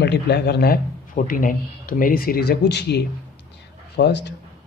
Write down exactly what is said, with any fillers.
Multiply करना है forty nine. तो मेरी सीरीज़ है कुछ ये, फर्स्ट